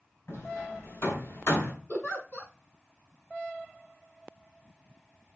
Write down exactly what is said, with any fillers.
(no speech)